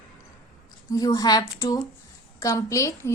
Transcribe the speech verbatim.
you have to complete